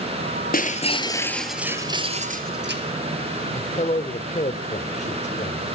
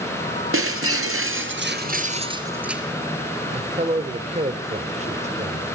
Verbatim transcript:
Come over the curb front sheet again.